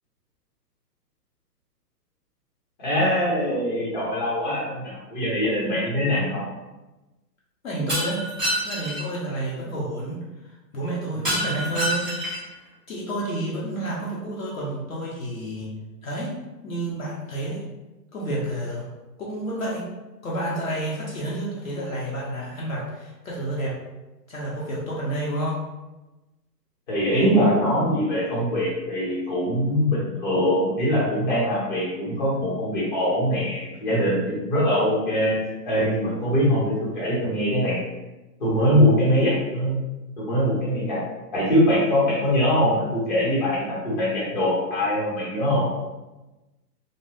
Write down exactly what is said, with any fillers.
哎，搞得来我都想bây giờ thì gia đình bạn như thế nào? Gia đình tôi á, gia đình tôi dạo này vẫn ổn. Bố mẹ tôi vẫn khỏe mạnh thôi. Chị tôi thì vẫn làm công việc cũ thôi, còn tôi thì đấy, như bạn thấy đấy, công việc ờ, cũng vẫn vậy. Còn bạn dạo này phát triển hơn chứ? Tôi thấy dạo này bạn à, ăn mặc các thứ đẹp, chắc là công việc tốt gần đây đúng không? Thì ý là nói gì về công việc thì cũng bình thường, ý là cũng đang làm việc, cũng có một công việc ổn nè, gia đình thì cũng rất là ok. Ê, nhưng mà có biết không, để tôi kể cho nghe cái này nè. Tôi mới mua cái máy giặt đó. Tôi mới mua cái máy giặt. Tại trước bạn có bạn có nhớ không, là tôi kể với bạn là tôi toàn giặt đồ bằng tay không, bạn nhớ không?